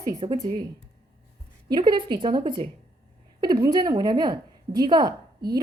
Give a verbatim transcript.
수 있어, 그치? 이렇게 될 수도 있잖아, 그치? 근데 문제는 뭐냐면 네가